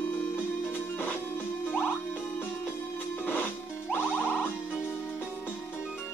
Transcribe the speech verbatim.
(no speech)